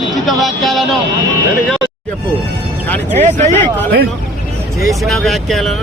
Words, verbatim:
వ్యాఖ్యలను చేసిన వ్యాఖ్యలను